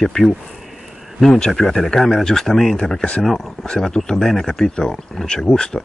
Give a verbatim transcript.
più, non c'è più la telecamera giustamente, perché sennò se va tutto bene, capito, non c'è gusto.